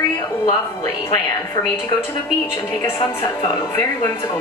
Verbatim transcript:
Very lovely plan for me to go to the beach and take a sunset photo. Very whimsical.